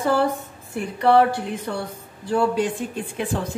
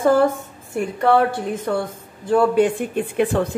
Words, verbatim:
sauce, सिरका और chilli sauce जो बेसिक इसके सॉसेज